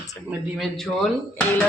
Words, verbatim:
ডিমের ঝোল, এইগুলো